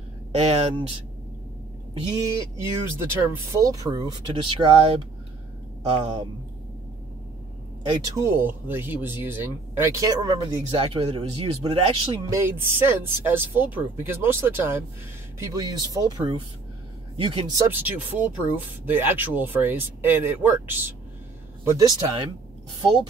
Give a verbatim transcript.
And he used the term foolproof to describe um, a tool that he was using. And I can't remember the exact way that it was used, but it actually made sense as foolproof, because most of the time people use foolproof. You can substitute foolproof, the actual phrase, and it works. But this time, foolproof